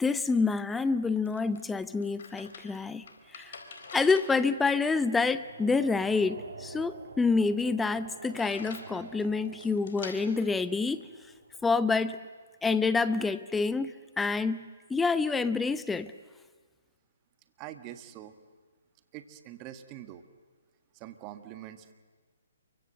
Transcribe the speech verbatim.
This man will not judge me if I cry. And the funny part is that they're right. So maybe that's the kind of compliment you weren't ready for but ended up getting. And yeah, you embraced it. I guess so. It's interesting though. Some compliments